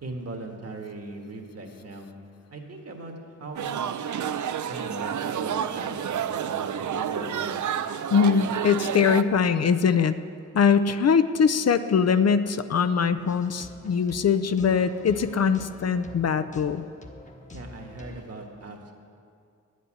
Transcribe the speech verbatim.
Involuntary reflex now. I think about how much I Mm, It's terrifying, isn't it? I've tried to set limits on my phone's usage, but it's a constant battle. yeah I heard about apps